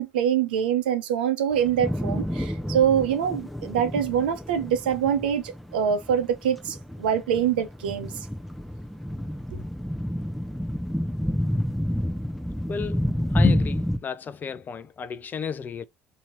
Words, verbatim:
playing games and so on so in that phone. So you know that is one of the disadvantage uh, for the kids while playing that games. Well, I agree. That's a fair point. Addiction is real.